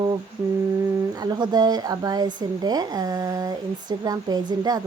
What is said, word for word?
Al Huda അബായസിൻ്റെ Instagram പേജുണ്ട്. അത്